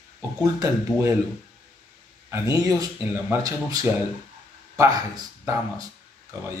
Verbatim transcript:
oculta el duelo, anillos en la marcha nupcial, pajes, damas, caballeros.